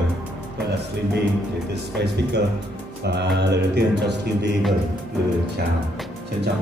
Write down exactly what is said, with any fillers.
Đây là Slimmy, để từ Space Speaker. Và lời đầu tiên cho Slimmy gửi lời chào trân trọng